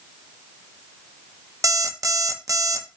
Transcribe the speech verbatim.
(no speech)